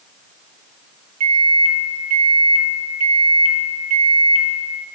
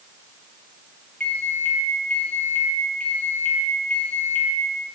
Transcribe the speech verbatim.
(no speech)